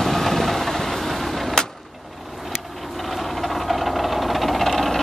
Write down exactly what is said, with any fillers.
(no speech)